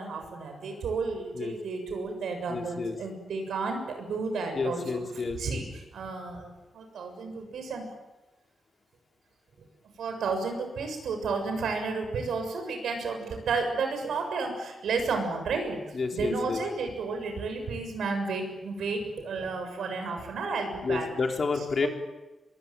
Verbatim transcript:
half an hour. They told literally Yes. they told that uh, Yes. the, Yes. uh, they can't do that Yes. also. Yes. Yes. See, uh, for thousand rupees and for thousand rupees to thousand five hundred rupees also we can shop. That, that is not a less amount, right? Yes. Then Yes. also Yes. they told literally, please ma'am, wait wait uh, for a half an hour, I'll be Yes. back. That's our So